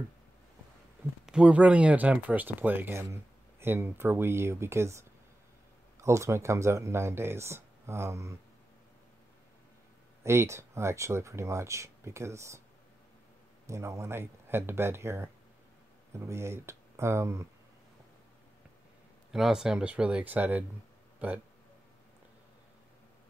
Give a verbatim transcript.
we're running out of time for us to play again in for Wii U because Ultimate comes out in nine days. Um, eight, actually, pretty much, because, you know, when I head to bed here, it'll be eight. Um, and honestly, I'm just really excited, but